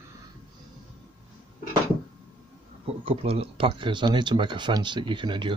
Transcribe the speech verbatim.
Put a couple of little packers. I need to make a fence that you can adjust.